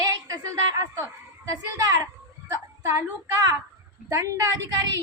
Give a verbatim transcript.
एक तहसीलदार असतो. तहसीलदार तालुका दंडाधिकारी